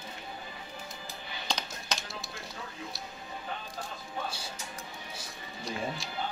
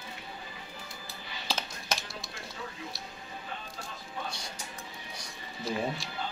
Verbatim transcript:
Ayan.